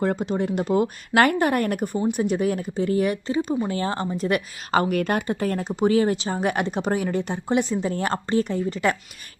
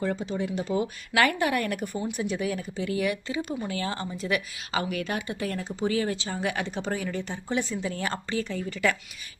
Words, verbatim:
குழப்பத்தோடு இருந்தப்போ நயன்தாரா எனக்கு ஃபோன் செஞ்சது எனக்கு பெரிய திருப்பு முனையாக அமைஞ்சது. அவங்க யதார்த்தத்தை எனக்கு புரிய வச்சாங்க. அதுக்கப்புறம் என்னுடைய தற்கொலை சிந்தனையை அப்படியே கைவிட்டுட்டேன்.